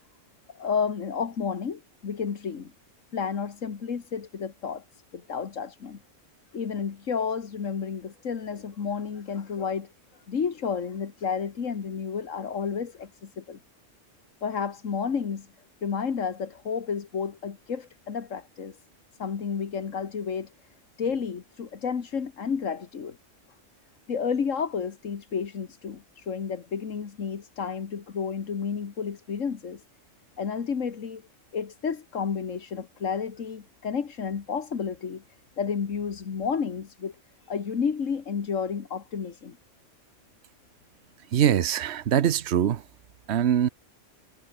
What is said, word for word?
Um, of morning, we can dream, plan, or simply sit with the thoughts without judgment. Even in chaos, remembering the stillness of morning can provide reassurance that clarity and renewal are always accessible. Perhaps mornings remind us that hope is both a gift and a practice, something we can cultivate daily through attention and gratitude. The early hours teach patience too, showing that beginnings needs time to grow into meaningful experiences. And ultimately, it's this combination of clarity, connection, and possibility that imbues mornings with a uniquely enduring optimism. Yes, that is true. And